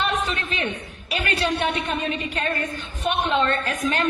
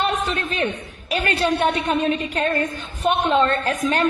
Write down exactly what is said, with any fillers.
To reveal every John Tati community carries folklore as members